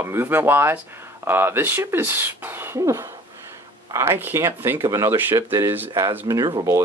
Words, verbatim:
Movement-wise, uh, this ship is... Whew, I can't think of another ship that is as maneuverable